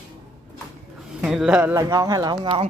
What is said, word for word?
là là ngon hay là không ngon?